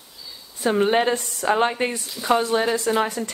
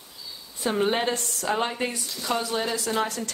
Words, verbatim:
Some lettuce. I like these because lettuce are nice and